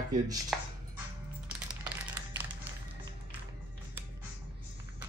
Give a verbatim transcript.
packaged.